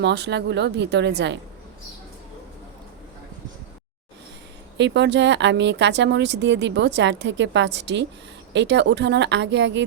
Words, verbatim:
মশলাগুলো ভিতরে যায়। এই পর্যায়ে আমি কাঁচামরিচ দিয়ে দিব চার থেকে পাঁচটি। এটা উঠানোর আগে আগে